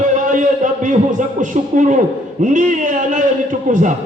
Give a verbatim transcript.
Toaye dhabihu za kushukuru ndiye anayenitukuza.